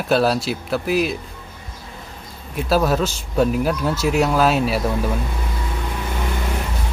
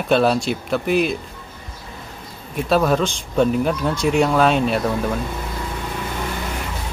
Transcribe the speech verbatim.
agak lancip, tapi kita harus bandingkan dengan ciri yang lain ya teman-teman.